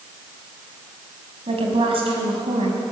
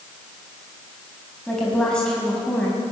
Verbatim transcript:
like a blast from a horn.